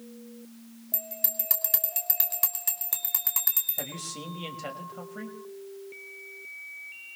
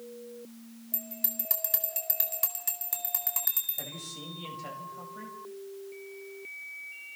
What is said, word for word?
Have you seen the intendant, Humphrey?